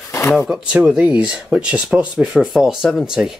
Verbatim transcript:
Now I've got two of these which are supposed to be for a four seventy,